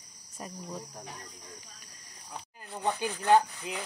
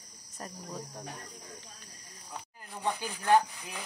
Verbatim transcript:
Sagbot. Nung wakin sila.